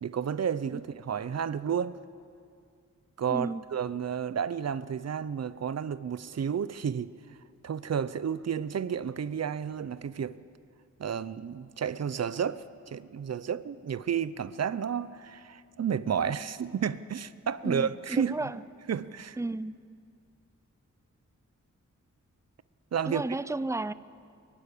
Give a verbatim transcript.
để có vấn đề gì có thể hỏi han được luôn. Ừ. Còn thường ờ, đã đi làm một thời gian mà có năng lực một xíu thì thông thường sẽ ưu tiên trách nhiệm và ca pê i hơn là cái việc ờ, chạy theo giờ giấc. Chạy theo giờ giấc nhiều khi cảm giác nó, nó mệt mỏi, tắc Ừ. đường. Đúng rồi. Ừ. Làm Đúng việc rồi, nói chung là